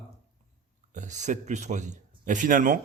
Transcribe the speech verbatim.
sept plus trois i. Et finalement,